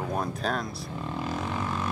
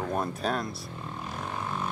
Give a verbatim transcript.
one tens.